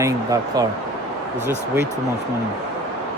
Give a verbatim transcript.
buying that car. It's just way too much money.